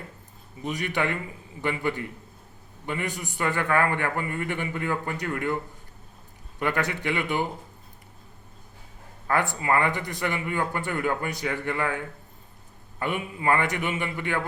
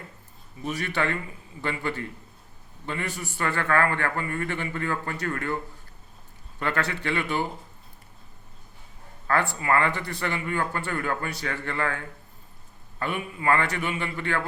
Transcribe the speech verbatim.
गुरुजी तालीम गणपती. गणेशोत्सवाच्या काळामध्ये आपण विविध गणपती बाप्पांचे व्हिडिओ प्रकाशित केले होतो. आज मानाचा तिसरा गणपती बाप्पांचा व्हिडिओ आपण शेअर केला आहे. अजून मानाचे दोन गणपती आपण